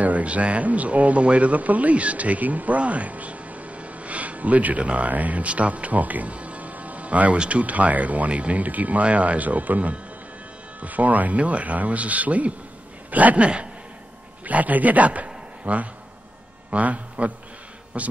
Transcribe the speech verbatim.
their exams all the way to the police taking bribes. Lidget and I had stopped talking. I was too tired one evening to keep my eyes open, and before I knew it, I was asleep. Plattner! Plattner, get up! What? What? What?